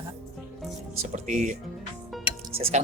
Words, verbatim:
seperti saya sekarang